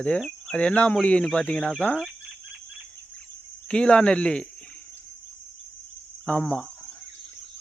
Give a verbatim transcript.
அது அது என்ன மூலிகைன்னு பார்த்தீங்கன்னாக்கா கீழா நெல்லி. ஆமாம்,